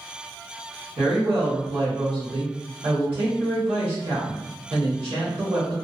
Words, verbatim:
Very well, replied Rosalie. I will take your advice, Count, and enchant the weapon